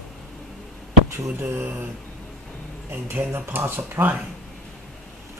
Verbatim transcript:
to the antenna power supply.